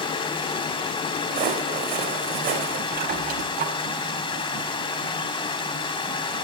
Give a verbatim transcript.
(no speech)